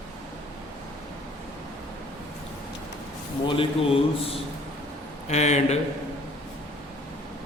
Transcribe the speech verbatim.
molecules and